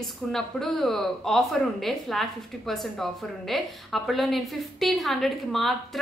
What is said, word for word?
తీసుకున్నప్పుడు ఆఫర్ ఉండే, flat fifty percent offer ఉండే. అప్పట్లో నేను ఫిఫ్టీన్ హండ్రెడ్కి మాత్రం